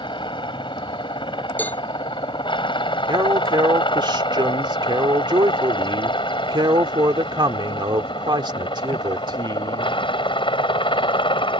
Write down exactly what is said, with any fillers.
Carol, carol, Christians, carol joyfully, carol for the coming of Christ's nativity.